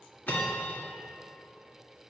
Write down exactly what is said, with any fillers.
(no speech)